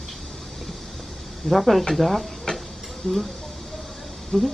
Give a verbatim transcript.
Drop it into that. Mm-hmm. Mm-hmm.